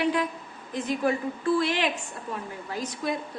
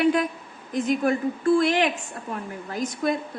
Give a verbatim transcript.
है is equal to to A x upon में Y square.